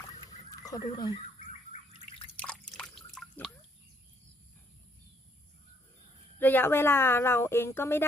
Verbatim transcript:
ขอดูหน่อยระยะเวลาเราเองก็ไม่ได้